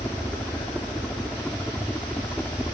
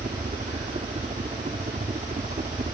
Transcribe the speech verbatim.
(no speech)